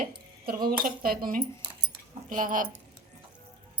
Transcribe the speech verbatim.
तर बघू शकताय तुम्ही आपला हा